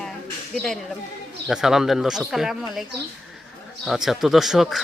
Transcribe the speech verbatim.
বিদায় নিলাম। সালাম দেন দর্শককে। আসসালামু আলাইকুম। আচ্ছা তো দর্শক